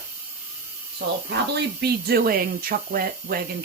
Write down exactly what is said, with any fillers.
So I'll probably be doing Chuck Wagon